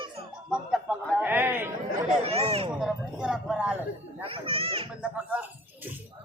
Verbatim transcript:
Hey.